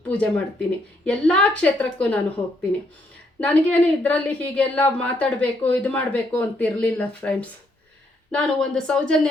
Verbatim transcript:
ಪೂಜೆ ಮಾಡ್ತೀನಿ. ಎಲ್ಲ ಕ್ಷೇತ್ರಕ್ಕೂ ನಾನು ಹೋಗ್ತೀನಿ. ನನಗೇನು ಇದರಲ್ಲಿ ಹೀಗೆಲ್ಲ ಮಾತಾಡಬೇಕು ಇದು ಮಾಡಬೇಕು ಅಂತಿರಲಿಲ್ಲ ಫ್ರೆಂಡ್ಸ್. ನಾನು ಒಂದು ಸೌಜನ್ಯ